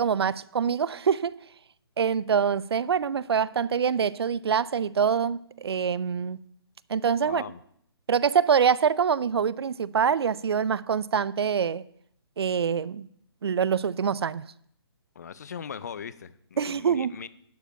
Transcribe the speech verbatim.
como match conmigo. Entonces, bueno, me fue bastante bien. De hecho, di clases y todo. em, entonces, bueno, Wow. creo que ese podría ser como mi hobby principal y ha sido el más constante eh, lo- los últimos años. Bueno, eso sí es un buen hobby, ¿viste? Mi, mi,